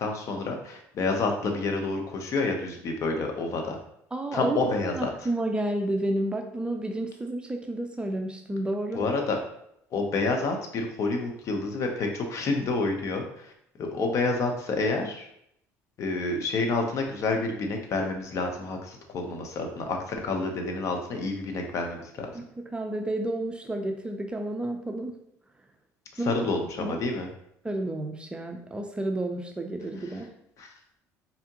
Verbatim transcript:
attıktan sonra beyaz atla bir yere doğru koşuyor ya düz bir böyle ovada. A! Tam O o beyaz at. aklıma geldi benim. Bak bunu bilinçsiz bir şekilde söylemiştim. Bu Doğru. arada o beyaz at bir Hollywood yıldızı ve pek çok filmde oynuyor. E, O beyaz atsa eğer e, şeyin altına güzel bir binek vermemiz lazım haksızlık olmaması adına. Aksakallı dedenin altına iyi bir binek vermemiz lazım. Sakal dedeyi dolmuşla getirdik ama ne yapalım? Sarı Nasıl dolmuş ama değil mi? sarı dolmuş yani. O sarı dolmuşla gelir gider.